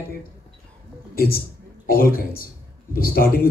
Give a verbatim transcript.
It's all kinds. Starting with